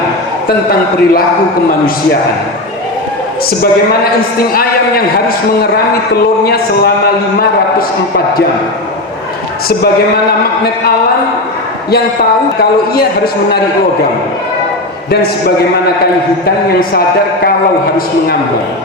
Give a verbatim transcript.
tentang perilaku kemanusiaan. Sebagaimana insting ayam yang harus mengerami telurnya selama lima ratus empat jam, sebagaimana magnet alam yang tahu kalau ia harus menarik logam, dan sebagaimana kayu hutan yang sadar kalau harus mengambang.